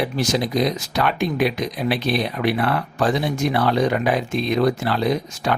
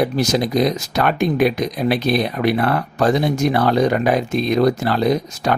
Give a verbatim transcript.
அட்மிஷனுக்கு starting date என்னைக்கு அப்படின்னா பதினஞ்சு நாலு ரெண்டாயிரத்தி இருபத்தி நாலு ஸ்டார்ட்